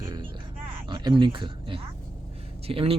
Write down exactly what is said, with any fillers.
그 어, 엠링크. 예. 지금 엠링크